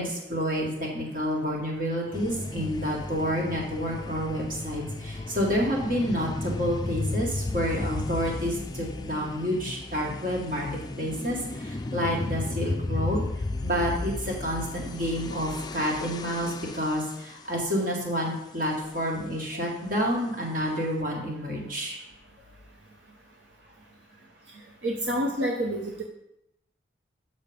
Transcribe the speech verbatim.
exploit technical vulnerabilities in the Tor network or websites. So there have been notable cases where authorities took down huge dark web marketplaces like the Silk Road, but it's a constant game of cat and mouse because as soon as one platform is shut down, another one emerges. It sounds like a digital